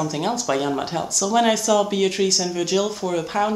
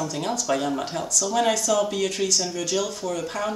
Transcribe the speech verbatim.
Something Else by Yann Martel. So when I saw Beatrice and Virgil for a pound,